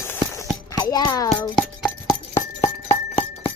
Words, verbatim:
Ayaw.